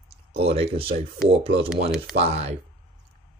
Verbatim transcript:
Or they can say four plus one is five.